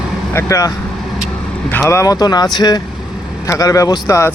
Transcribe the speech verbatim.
একটা ধাবা মতন আছে, থাকার ব্যবস্থা আছে।